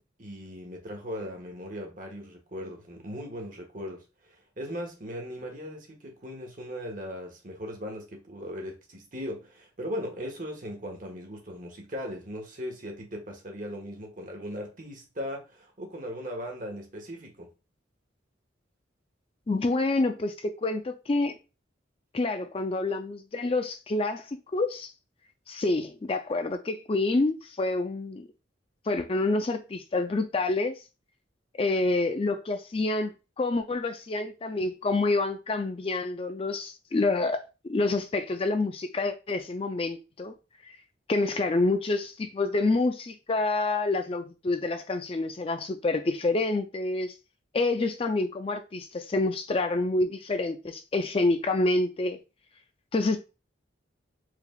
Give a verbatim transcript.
y me trajo a la memoria varios recuerdos, muy buenos recuerdos. Es más, me animaría a decir que Queen es una de las mejores bandas que pudo haber existido. Pero bueno, eso es en cuanto a mis gustos musicales. No sé si a ti te pasaría lo mismo con algún artista o con alguna banda en específico. Bueno, pues te cuento que, claro, cuando hablamos de los clásicos, sí, de acuerdo que Queen fue un, fueron unos artistas brutales, eh, lo que hacían, cómo lo hacían y también cómo iban cambiando los, la- los aspectos de la música de ese momento, que mezclaron muchos tipos de música, las longitudes de las canciones eran súper diferentes, ellos también como artistas se mostraron muy diferentes escénicamente. Entonces,